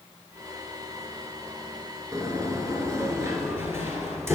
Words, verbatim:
(no speech)